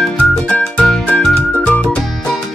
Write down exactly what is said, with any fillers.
(no speech)